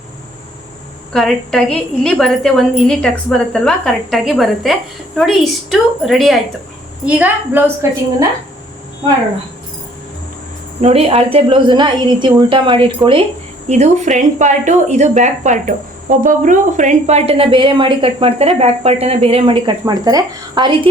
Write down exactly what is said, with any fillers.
ಕರೆಕ್ಟಾಗಿ ಇಲ್ಲಿ ಬರುತ್ತೆ, ಒಂದು ಇಲ್ಲಿ ಟಕ್ಸ್ ಬರುತ್ತಲ್ವ, ಕರೆಕ್ಟಾಗಿ ಬರುತ್ತೆ ನೋಡಿ. ಇಷ್ಟು ರೆಡಿ ಆಯಿತು. ಈಗ ಬ್ಲೌಸ್ ಕಟ್ಟಿಂಗನ್ನು ಮಾಡೋಣ ನೋಡಿ. ಅಳತೆ ಬ್ಲೌಸನ್ನು ಈ ರೀತಿ ಉಲ್ಟಾ ಮಾಡಿ ಇಟ್ಕೊಳ್ಳಿ. ಇದು ಫ್ರಂಟ್ ಪಾರ್ಟು, ಇದು ಬ್ಯಾಕ್ ಪಾರ್ಟು. ಒಬ್ಬೊಬ್ಬರು ಫ್ರಂಟ್ ಪಾರ್ಟನ್ನು ಬೇರೆ ಮಾಡಿ ಕಟ್ ಮಾಡ್ತಾರೆ, ಬ್ಯಾಕ್ ಪಾರ್ಟನ್ನು ಬೇರೆ ಮಾಡಿ ಕಟ್ ಮಾಡ್ತಾರೆ. ಆ ರೀತಿ